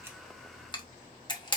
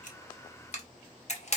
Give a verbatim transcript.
(no speech)